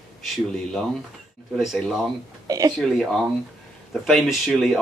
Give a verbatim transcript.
Shu Li Long. Did I say long? Shu Li Ong. The famous Shu Li